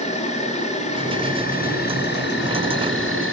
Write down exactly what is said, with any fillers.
(no speech)